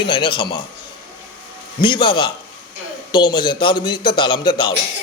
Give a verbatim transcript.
နိုင်တဲ့ခါမှာမိဘကတော်မစင်တာသမီတက်တာလားမတက်တာလား